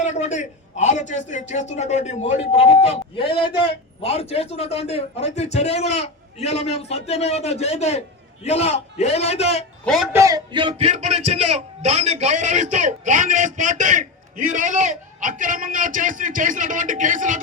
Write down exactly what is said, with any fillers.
ఆలోచిస్తూ చేస్తున్నటువంటి మోడీ ప్రభుత్వం ఏదైతే వారు చేస్తున్నటువంటి ప్రతి చర్య కూడా ఇలా మేము సత్యమేవత జయతే ఇలా ఏదైతే కోర్టు ఇలా తీర్పునిచ్చిందో దాన్ని గౌరవిస్తూ కాంగ్రెస్ పార్టీ ఈ రోజు అక్రమంగా చేసి చేసినటువంటి కేసులకు